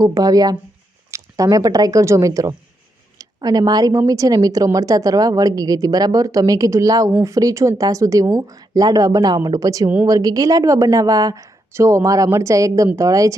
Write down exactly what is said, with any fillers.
ખૂબ ભાવ્યા. તમે પણ ટ્રાય કરજો મિત્રો. અને મારી મમ્મી છે ને મિત્રો મરચાં તરવા વળગી ગઈ હતી બરાબર. તો મેં કીધું લાવ હું ફ્રી છું ને ત્યાં સુધી હું લાડવા બનાવવા માંડું. પછી હું વળગી ગઈ લાડવા બનાવવા. જો મારા મરચાં એકદમ તળાય છે.